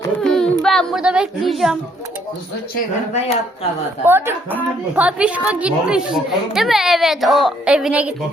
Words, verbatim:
Hmm, ben burada bekleyeceğim. Kuzu çevirme yap tavada. Orada Papişko gitmiş. Değil mi? Evet, o evine gitmiş.